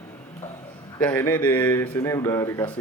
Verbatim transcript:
Ya ini di sini udah dikasih